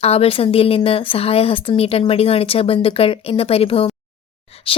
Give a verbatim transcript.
ആപൽസന്ധിയിൽ നിന്ന് സഹായഹസ്തം നീട്ടാൻ മടി കാണിച്ച ബന്ധുക്കൾ എന്ന പരിഭവം